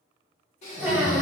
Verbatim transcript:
(no speech)